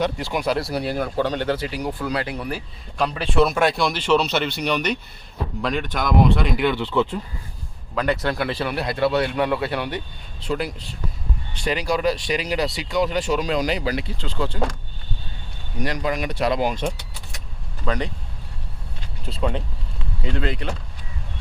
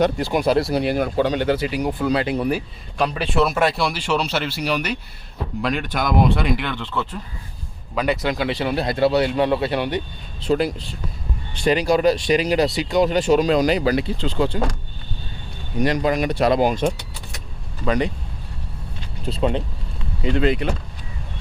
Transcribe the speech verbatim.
Sir తీసుకొని servicing engine నడుపుకోవడమే. Leather seating, full matting ఉంది, complete showroom trachea ఉంది, showroom servicing ఉంది. బండి అయితే చాలా బాగుంది సార్. ఇంటీరియర్ చూసుకోవచ్చు, బండి ఎక్సలెంట్ కండిషన్ ఉంది. హైదరాబాద్ ఎల్బినార్ లొకేషన్ ఉంది. Shooting steering cover steering seat covers కూడా షోరూమే ఉన్నాయి బండికి, చూసుకోవచ్చు. ఇంజన్ పరంగా అంటే చాలా బాగుంది సార్ బండి, చూసుకోండి. ఇది వెహికల్